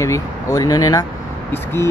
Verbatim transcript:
अभी और इन्होंने ना इसकी